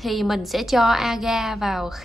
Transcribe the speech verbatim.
thì mình sẽ cho agar vào